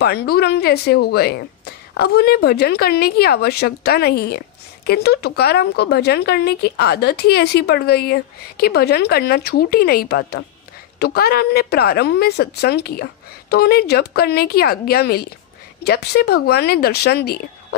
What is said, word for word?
पांडुरंग जैसे हो गए हैं। अब उन्हें भजन करने की आवश्यकता नहीं है, किंतु तुकाराम को भजन करने की आदत ही ऐसी पड़ गई है कि भजन करना छूट ही नहीं पाता। तुकाराम ने प्रारंभ में सत्संग किया तो उन्हें जप करने की आज्ञा मिली। जब से भगवान ने दर्शन दिए